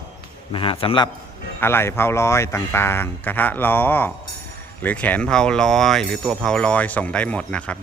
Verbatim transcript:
นะฮะสำหรับอะไหล่เพาลอยต่างๆกระทะล้อหรือแขนเพาลอยหรือตัวเพาลอยส่งได้หมดนะครับ